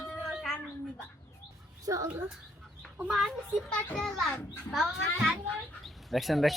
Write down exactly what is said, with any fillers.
İnşallah. Umahanap si Patalam. Bawa makan. Reaction, reaction.